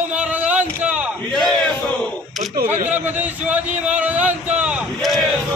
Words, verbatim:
महाराजांचा विजय असो. छत्रपती शिवाजी महाराजांचा विजय असो.